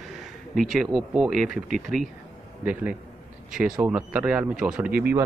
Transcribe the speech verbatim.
नीचे Oppo A fifty three देख लें, छः सौ उनहत्तर रियाल में चौंसठ जी बी वाला